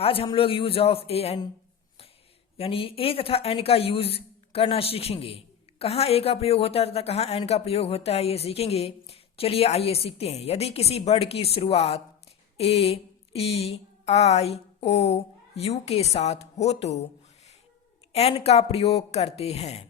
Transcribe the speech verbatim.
आज हम लोग यूज ऑफ ए एन यानी ए तथा एन का यूज करना सीखेंगे। कहाँ ए का प्रयोग होता है तथा कहाँ एन का प्रयोग होता है ये सीखेंगे। चलिए आइए सीखते हैं। यदि किसी वर्ड की शुरुआत ए, ई, आई, ओ, यू के साथ हो तो एन का प्रयोग करते हैं।